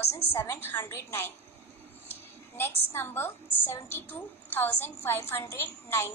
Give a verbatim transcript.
thousand seven hundred nine. Next number seventy-two thousand five hundred nine.